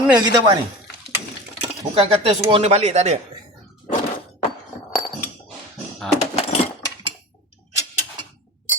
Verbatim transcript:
Warna kita buat ni. Bukan kata suruh warna balik, tak ada. Ha.